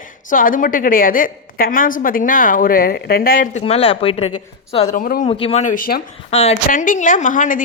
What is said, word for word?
So அது மட்டும் கிடையாது, கமெண்ட்ஸும் பார்த்திங்கன்னா ஒரு ரெண்டாயிரத்துக்கு மேலே போயிட்டுருக்கு. ஸோ அது ரொம்ப ரொம்ப முக்கியமான விஷயம். ட்ரெண்டிங்கில் மகாநதி